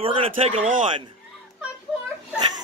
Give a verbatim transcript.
We're gonna take them on.